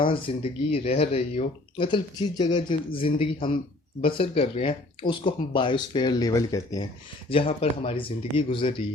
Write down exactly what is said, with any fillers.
जहाँ ज़िंदगी रह रही हो, मतलब जिस जगह ज़िंदगी हम बसर कर रहे हैं उसको हम बायोस्फीयर लेवल कहते हैं, जहाँ पर हमारी ज़िंदगी गुजर रही है।